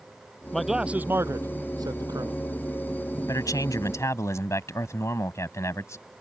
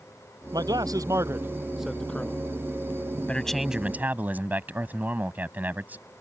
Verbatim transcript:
My glass is Margaret, said the crone. Better change your metabolism back to Earth normal, Captain Everts.